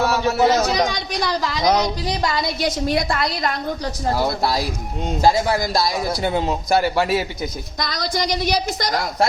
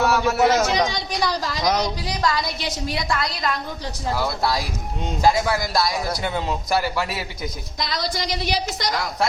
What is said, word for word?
బాగానే చేసి మీరే తాగి రాంగ్ రూట్ లో వచ్చిన తాగి సరే బాగా మేము తాగి వచ్చినా మేము సరే బండి చేపించేసి తాగి వచ్చినాక ఎందుకు చేపిస్తారు